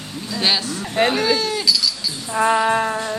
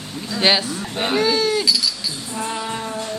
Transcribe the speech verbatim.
Yes. 아.